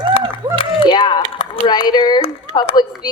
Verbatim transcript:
Yeah, writer, public speaker.